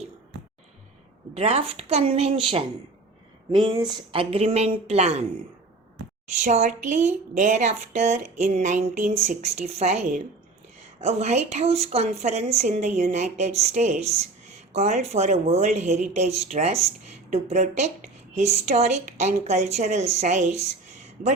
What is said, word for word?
Draft convention means agreement plan. Shortly thereafter, in nineteen sixty-five, a White House conference in the United States called for a World Heritage Trust to protect historic and cultural sites, but